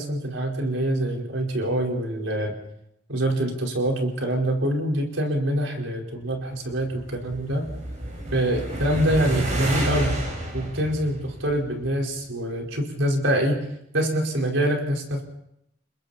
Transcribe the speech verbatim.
مثلًا في الحاجات اللي هي زي الITI وال وزارة الاتصالات والكلام ده كله، دي بتعمل مِنَح لطلاب حاسبات والكلام ده، ب الكلام ده يعني جميل أوي، وبتنزل وبتختلط بالناس وتشوف ناس بقى إيه، ناس نفس مجالك، ناس نف